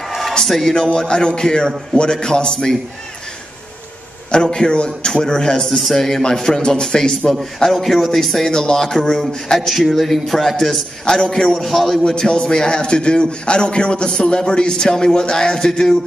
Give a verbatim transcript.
Say, you know what, I don't care what it costs me. I don't care what Twitter has to say and my friends on Facebook. I don't care what they say in the locker room, at cheerleading practice. I don't care what Hollywood tells me I have to do. I don't care what the celebrities tell me what I have to do.